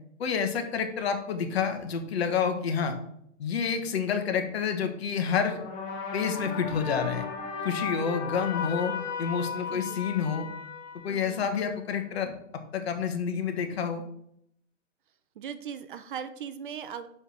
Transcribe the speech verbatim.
कोई ऐसा कैरेक्टर आपको दिखा जो कि लगा हो कि हाँ, ये एक सिंगल कैरेक्टर है जो कि हर पेज में फिट हो जा रहे हैं। खुशी हो, गम हो, इमोशनल कोई सीन हो, तो कोई ऐसा भी आपको कैरेक्टर अब तक आपने ज़िंदगी में देखा हो? जो चीज़ हर चीज़ में अ